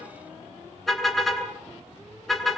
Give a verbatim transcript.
(no speech)